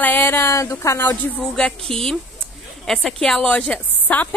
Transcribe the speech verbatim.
Galera do canal Divulga aqui. Essa aqui é a loja Sapé.